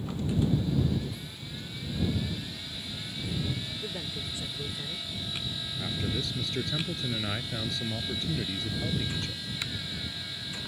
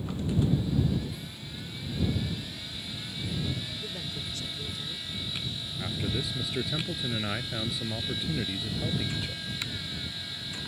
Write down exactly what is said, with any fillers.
We've done things every day, Lieutenant. After this, Mister Templeton and I found some opportunities of helping each other.